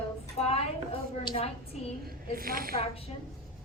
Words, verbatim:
So five over nineteen is my fraction.